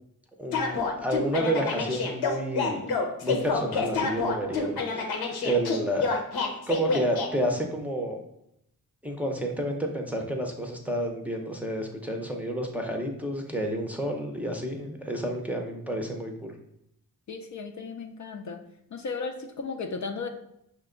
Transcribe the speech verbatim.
Teleport to another dimension. Don't let go. Stay focused. Teleport to another dimension. Keep your head. Como que te hace como inconscientemente pensar que las cosas están bien, o sea, escuchar el sonido de los pajaritos, que hay un sol y así, es algo que a mí me parece muy cool. Sí, sí, a mí también me encanta. No sé, ahora estoy como que tratando de